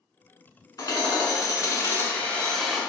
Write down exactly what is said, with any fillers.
(no speech)